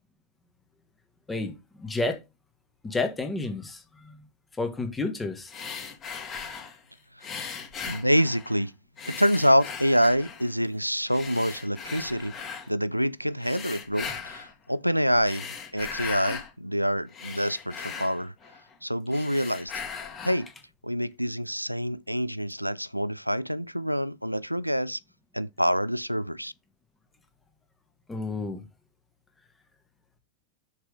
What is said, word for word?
Wait, jet jet engines for computers? Basically, turns out A I is in so much electricity that the grid can't handle it. Like OpenAI and A I, they are desperate for power. So they realized, hey, we make these insane engines, let's modify them to run on natural gas and power the servers. Oh,